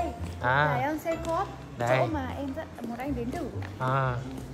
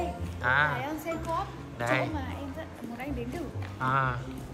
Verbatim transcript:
À. Để em xem shop. Đây. Chỗ mà em rất muốn anh đến thử. À.